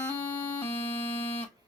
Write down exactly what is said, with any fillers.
(no speech)